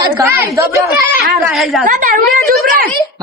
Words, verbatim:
Dobra.